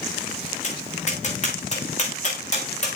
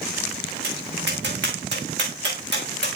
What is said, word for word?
(no speech)